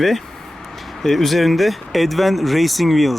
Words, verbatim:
ve üzerinde Advan Racing Wheels